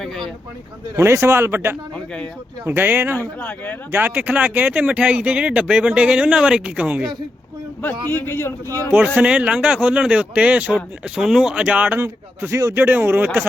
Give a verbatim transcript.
ਹੁਣੇ ਸਵਾਲ ਵੱਡਾ ਗਏ ਨਾ ਜਾ ਕੇ ਖਿਲਾ ਕੇ ਤੇ ਮਠਿਆਈ ਦੇ ਜਿਹੜੇ ਡੱਬੇ ਵੰਡੇ ਗਏ ਨੇ ਉਹਨਾਂ ਬਾਰੇ ਕੀ ਕਹੋਗੇ? ਪੁਲਿਸ ਨੇ ਲਾਂਘਾ ਖੋਲਣ ਦੇ ਉੱਤੇ ਸੋਨੂੰ ਉਜਾੜਨ ਤੁਸੀਂ ਉਜੜੇ ਹੋ ਇੱਕ